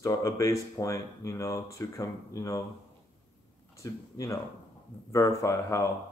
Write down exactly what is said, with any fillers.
start a base point, you know, to come, you know, to, you know, verify how